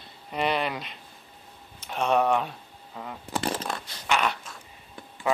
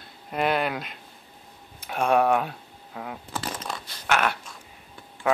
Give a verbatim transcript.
and uh, uh, ah.